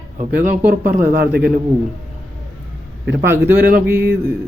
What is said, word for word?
അപ്പോൾ ഇത് നമുക്ക് ഉറപ്പറഞ്ഞത് താഴത്തേക്ക് തന്നെ പോകും. പിന്നെ പകുതി വരെ നമുക്ക് ഈ